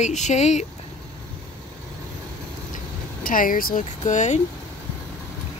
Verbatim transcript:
Great shape. Tires look good.